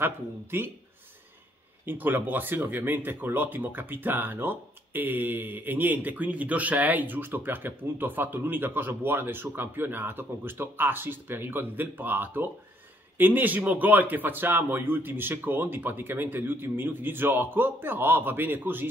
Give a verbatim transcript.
appunti, in collaborazione ovviamente con l'ottimo capitano, e, e niente, quindi gli do sei, giusto perché appunto ha fatto l'unica cosa buona del suo campionato con questo assist per il gol di Del Prato. Ennesimo gol che facciamo agli ultimi secondi, praticamente agli ultimi minuti di gioco, però va bene così.